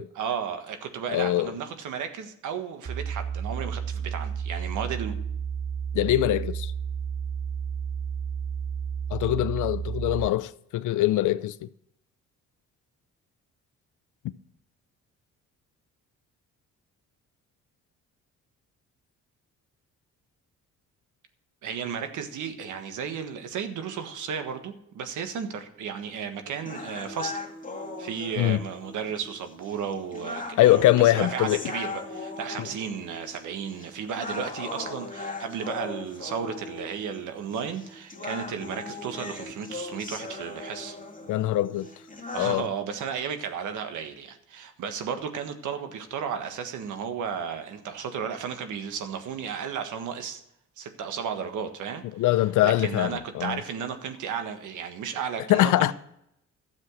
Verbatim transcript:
اه كنت بقى، لا كنا اه. بناخد في مراكز او في بيت حد، انا عمري ما خدت في البيت عندي يعني المواد ال... يعني ايه مراكز؟ اعتقد ان انا اعتقد ان انا ما اعرفش فكره ايه المراكز دي. هي المراكز دي يعني زي ال... زي الدروس الخصوصيه برضو، بس هي سنتر يعني، آه، مكان، آه، فصل في آه، امم. م- مدرس وسبوره و... ايوه، و... كام بس واحد بقى في عدد بتدرس؟ كبير بقى. لا خمسين، آه، سبعين، في بقى دلوقتي اصلا. قبل بقى ثوره اللي هي الاونلاين، كانت المراكز بتوصل ل خمسمية ستمية واحد في الحصه. يا نهار ابيض. اه. اه بس انا ايامي كان عددها قليل يعني. بس برضو كان الطلبه بيختاروا على اساس ان هو انت شاطر ولا لا، فانا كانوا بيصنفوني اقل عشان ناقص ست او سبع درجات، فاهم؟ لا، ده انت اقل لكن انا فعلا، كنت اه. عارف ان انا قيمتي اعلى، يعني مش اعلى اكيد برضو.